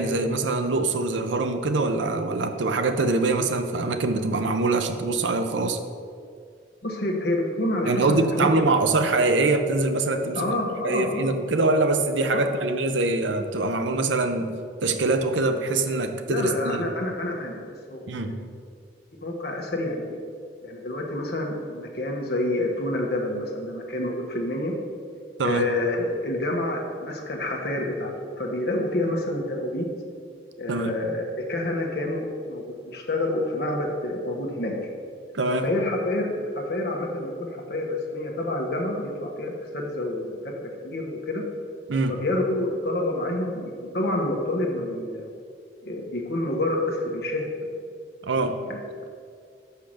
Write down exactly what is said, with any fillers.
زي مثلا الأقصر زي الهرم وكده، ولا ولا بتبقى حاجات تدريبية مثلا في أماكن بتبقى معمولة عشان تبص عليها وخلاص؟ بص، هي هي بتكون على يعني قصدي حسب بتتعاملوا مع آثار حقيقية، بتنزل مثلا تمسك آثار اه حقيقية في اه إيدك وكده، ولا بس دي حاجات تعليمية زي بتبقى معمول مثلا تشكيلات وكده بحيث إنك لا تدرس لا، انا منها؟ انا انا فاهم. بص، هو في مم. في موقع اثري موجود. يعني دلوقتي مثلا مكان زي تونة الجبل مثلا، ده مكان موجود في المنيا. تمام. آه الجامعه ماسكه الحفاير بتاعته، فبيلاقوا فيها مثلا تابوت تمام. آه لكهنه كانوا بيشتغلوا في معبد موجود هناك. فهي تمام. الحفاير الحفاير عامه بتكون حفاير رسميه تبع الجامعه، بيطلع فيها اساتذه ودكاتره كتير وكده. مم. فبياخدوا الطلبه معاهم. طبعا هو الطالب ما بي- بيكون مجرد بس بيشاهد. اه. يعني